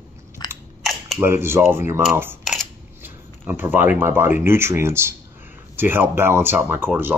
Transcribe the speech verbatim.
Let it dissolve in your mouth. I'm providing my body nutrients to help balance out my cortisol.